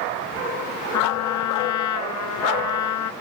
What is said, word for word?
(no speech)